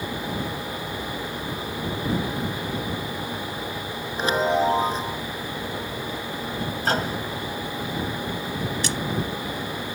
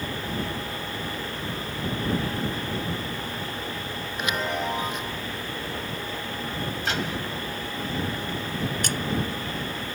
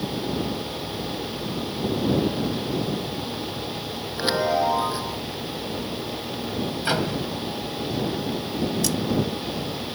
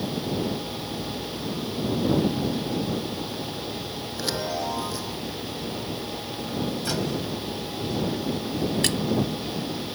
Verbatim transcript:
(no speech)